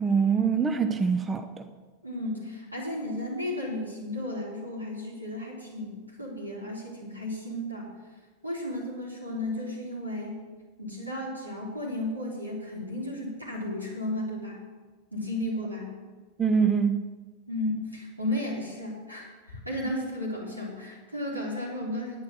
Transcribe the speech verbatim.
哦，那还挺好的。嗯，而且你的那个旅行对我来说，我还是觉得还挺特别，而且挺开心的。为什么这么说呢？就是因为你知道，只要过年过节，肯定就是大堵车嘛，对吧？你经历过吧？嗯嗯嗯，我们也是，而且当时特别搞笑，特别搞笑是我们当时